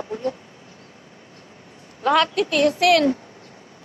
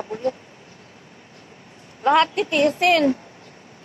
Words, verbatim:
Lahat titiisin.